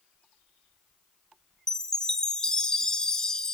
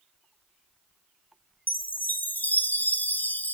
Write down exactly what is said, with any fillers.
(no speech)